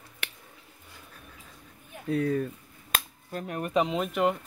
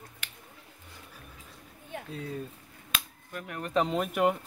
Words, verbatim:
Y pues me gusta mucho